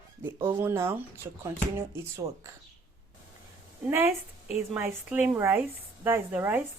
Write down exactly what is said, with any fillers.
the oven now to continue its work. Next is my slim rice. That is the rice